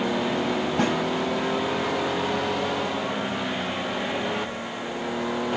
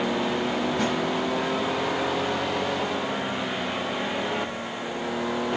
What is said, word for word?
(no speech)